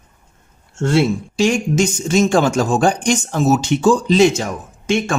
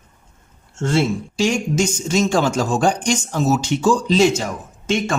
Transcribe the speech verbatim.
Ring. Take this ring का मतलब होगा इस अंगूठी को ले जाओ। टेक